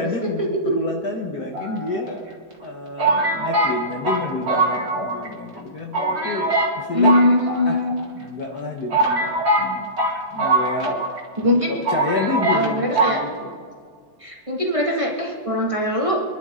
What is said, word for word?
Dia berulang kali bilangin dia uh, naik dan dia mobil balap gitu kan. Itu istilah ah enggak lah dia mungkin percaya deh gitu. Mereka kayak mungkin mereka kayak eh orang kayak lu